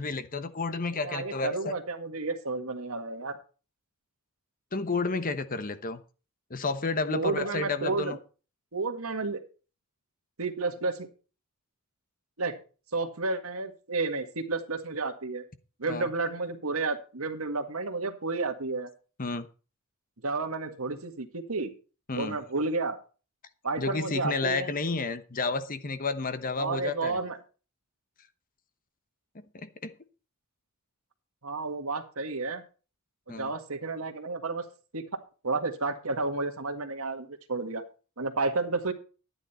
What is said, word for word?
भी लिखते हो तो कोड में क्या क्या लिखते हो? वेबसाइट क्या, मुझे ये समझ में नहीं आ रहा है यार। तुम कोड में क्या क्या कर लेते हो? सॉफ्टवेयर डेवलपर, वेबसाइट डेवलप दोनों? कोड में मैं C plus plus like software में ए नहीं सी प्लस प्लस मुझे आती है। वेब डेवलपमेंट मुझे पूरे वेब डेवलपमेंट मुझे पूरी आती है। हम्म जावा मैंने थोड़ी सी सीखी थी वो मैं भूल गया, जो कि सीखने लायक नहीं है। जावा सीखने के बाद मर जावा हो जाता है। हाँ वो बात सही है, जावा सीखने लायक नहीं है, पर बस सीखा, थोड़ा सा स्टार्ट किया था, वो मुझे समझ में नहीं आया, छोड़ दिया। मैंने पाइथन पे